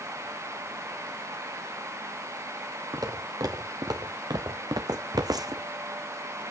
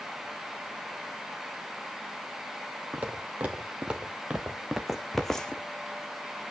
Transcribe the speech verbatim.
(no speech)